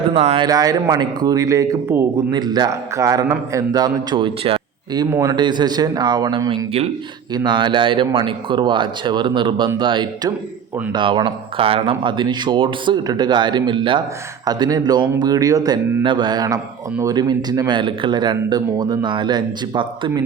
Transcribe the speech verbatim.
അത് നാലായിരം മണിക്കൂറിലേക്ക് പോകുന്നില്ല. കാരണം എന്താണെന്ന് ചോദിച്ചാൽ ഈ മോണിറ്റൈസേഷൻ ആവണമെങ്കിൽ ഈ നാലായിരം മണിക്കൂർ വാച്ച് അവർ നിർബന്ധമായിട്ടും ഉണ്ടാവണം. കാരണം അതിന് ഷോർട്സ് ഇട്ടിട്ട് കാര്യമില്ല, അതിന് ലോങ് വീഡിയോ തന്നെ വേണം. ഒന്ന് ഒരു മിനിറ്റിന് മേലേക്കുള്ള രണ്ട് മൂന്ന് നാല് അഞ്ച് പത്ത് മിനിറ്റ്